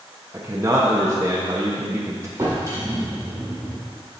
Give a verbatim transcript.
I cannot understand how you can be content.